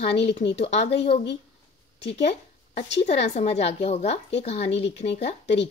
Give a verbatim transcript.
कहानी लिखनी तो आ गई होगी। ठीक है, अच्छी तरह समझ आ गया होगा कि कहानी लिखने का तरीका